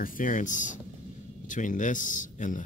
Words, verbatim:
interference between this and the